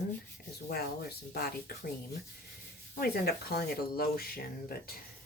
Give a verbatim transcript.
as well, or some body cream. I always end up calling it a lotion, but